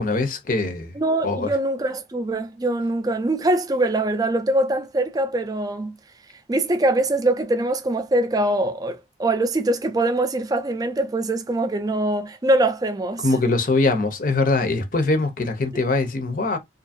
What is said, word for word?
Una vez que... No, o- yo nunca estuve, yo nunca, nunca estuve, la verdad, lo tengo tan cerca, pero viste que a veces lo que tenemos como cerca o, o- o a los sitios que podemos ir fácilmente, pues es como que no, no lo hacemos. como que los obviamos, es verdad, y después vemos que la gente va y decimos, ¡guau!